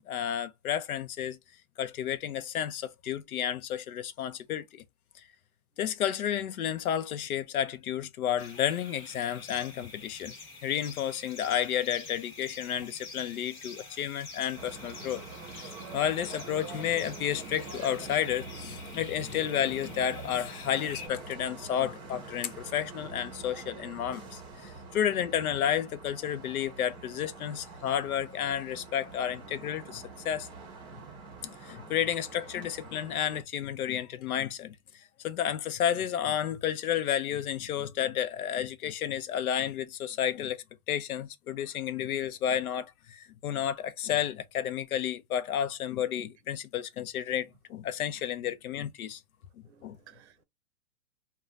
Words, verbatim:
uh, preferences, cultivating a sense of duty and social responsibility. This cultural influence also shapes attitudes toward learning, exams, and competition, reinforcing the idea that dedication and discipline lead to achievement and personal growth. While this approach may appear strict to outsiders, it instills values that are highly respected and sought after in professional and social environments. Students internalize the cultural belief that persistence, hard work, and respect are integral to success, creating a structured, disciplined, and achievement-oriented mindset. So the emphasis on cultural values ensures that the education is aligned with societal expectations, producing individuals why not who not excel academically but also embody principles considered essential in their communities.